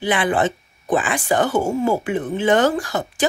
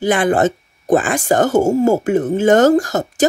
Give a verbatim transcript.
là loại quả sở hữu một lượng lớn hợp chất